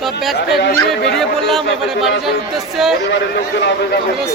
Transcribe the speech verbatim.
সব bag tag নিয়ে বেরিয়ে পড়লাম এবারে বাড়ি যাওয়ার উদ্দেশ্যে।